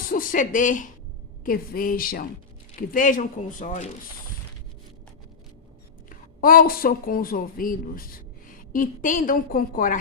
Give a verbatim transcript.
suceder, que vejam, que vejam com os olhos, ouçam com os ouvidos, entendam com o coração,